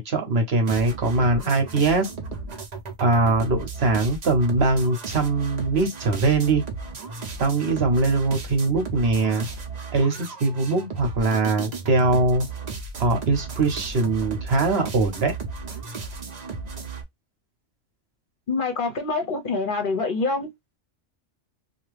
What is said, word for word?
Chọn mấy cái máy có màn i pê ét, à, độ sáng tầm ba trăm nit trở lên đi. Tao nghĩ dòng Lenovo ThinkBook nè, Asus VivoBook hoặc là Dell uh, Inspiration khá là ổn đấy. Mày có cái mẫu cụ thể nào để gợi ý không?